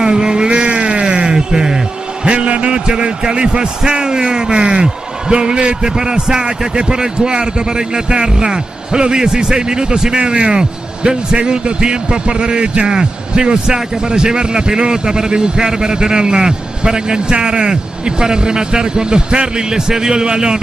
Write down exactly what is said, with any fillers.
Doblete en la noche del Khalifa Stadium. Doblete para Saka, que por el cuarto para Inglaterra. A los dieciséis minutos y medio del segundo tiempo por derecha. Llegó Saka para llevar la pelota, para dibujar, para tenerla, para enganchar y para rematar cuando Sterling le cedió el balón.